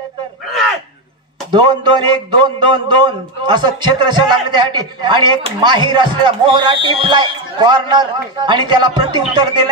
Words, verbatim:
दोन दोन एक दोन दोन दोन असं क्षेत्रसेव लागलं त्यासाठी आणि एक माहीर असलेला मोहरा टिपलाय कॉर्नर आणि त्याला प्रत्युत्तर दिलं.